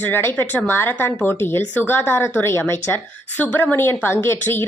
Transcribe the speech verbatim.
நடைபெற்ற மாரத்தான் போட்டியில் சுகாதாரத்துறை அமைச்சர் சுப்பிரமணியன் பங்கேற்று